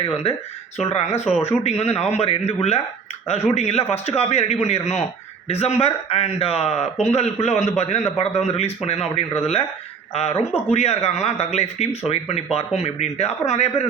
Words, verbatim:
வந்து சொல்கிறாங்க. So shooting வந்து நவம்பர் எண்டுக்குள்ளே, அதாவது ஷூட்டிங் இல்லை ஃபஸ்ட்டு காப்பியை ரெடி பண்ணிடணும், டிசம்பர் அண்ட் பொங்கலுக்குள்ளே வந்து பார்த்திங்கன்னா இந்த படத்தை வந்து ரிலீஸ் பண்ணிடணும் அப்படின்றதுல ரொம்ப குறியாக இருக்காங்களாம் தக் லைஃப் டீம். ஸோ வெயிட் பண்ணி பார்ப்போம் எப்படின்ட்டு. அப்புறம் நிறைய பேர்